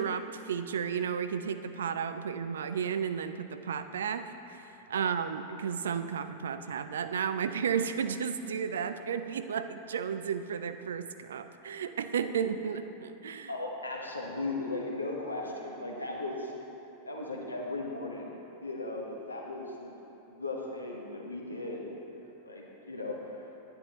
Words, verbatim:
Erupt feature, you know, where you can take the pot out and put your mug in and then put the pot back. Because um, some coffee pots have that now. My parents would just do that. They'd be like jonesing for their first cup. Oh, absolutely. Go plastic. Yeah, that was that was like every morning. You know, that was the thing that we did. Like, you know,